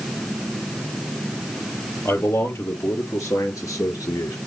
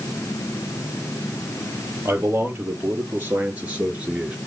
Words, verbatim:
I belong to the Political Science Association.